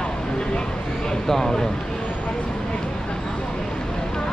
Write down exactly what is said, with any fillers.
大了。